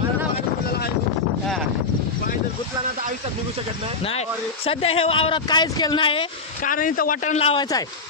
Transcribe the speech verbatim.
आयुष्यात निघू शकत नाही. सध्या हे वावरात काहीच केलं नाही कारण इथं वाटण लावायचं आहे.